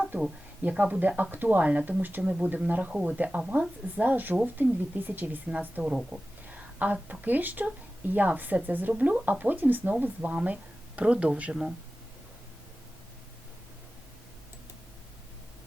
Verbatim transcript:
зарплату, яка буде актуальна, тому що ми будемо нараховувати аванс за жовтень дві тисячі вісімнадцятого року. А поки що я все це зроблю, а потім знову з вами продовжимо.